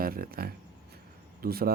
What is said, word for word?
रहता है। दूसरा